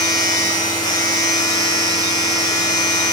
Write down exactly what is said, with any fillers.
(no speech)